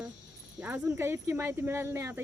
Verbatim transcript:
अजून काही इतकी माहिती मिळाली नाही. आता